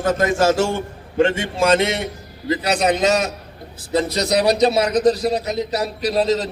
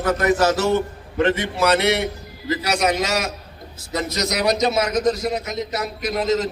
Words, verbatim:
ताई जाधव, प्रदीप माने, विकास अण्णा, कणशे साहेबांच्या मार्गदर्शनाखाली काम केलेले